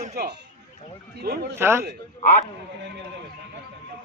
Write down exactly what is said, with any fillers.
হ্যাঁ